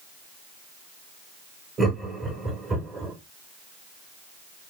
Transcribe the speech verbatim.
(no speech)